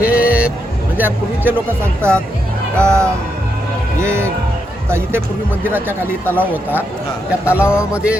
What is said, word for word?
हे म्हणजे पूर्वीचे लोक सांगतात का हे इथे पूर्वी मंदिराच्या खाली तलाव होता, त्या तलावामध्ये